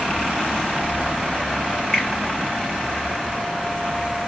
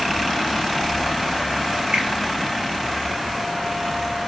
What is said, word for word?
(no speech)